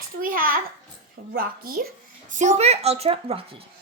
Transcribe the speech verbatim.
Next we have Rocky, Super oh. Ultra Rocky.